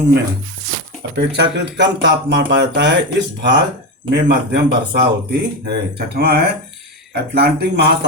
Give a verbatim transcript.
में अपेक्षाकृत कम तापमान पाया जाता है, इस भाग में मध्यम वर्षा होती है। छठवां है अटलांटिक महासागर